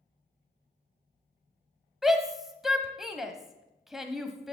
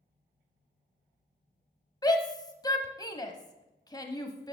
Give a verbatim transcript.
Mister Penis, can you fit